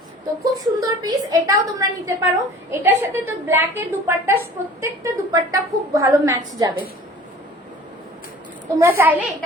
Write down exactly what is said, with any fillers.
তো খুব সুন্দর পিস, এটাও তোমরা নিতে পারো। এটার সাথে তো ব্ল্যাক এর দুপাট্টা, প্রত্যেকটা দুপাট্টা খুব ভালো ম্যাচ যাবে। তোমরা চাইলে